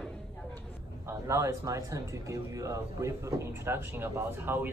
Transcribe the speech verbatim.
Uh, now it's my turn to give you a brief introduction about how we